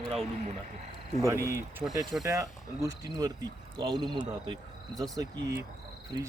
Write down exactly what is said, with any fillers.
अवलंबून आहे आणि छोट्या छोट्या गोष्टींवरती तो अवलंबून राहतोय. जसं की फ्रीज